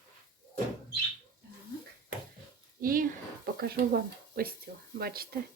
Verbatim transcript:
Так. І покажу вам ось цю. Бачите,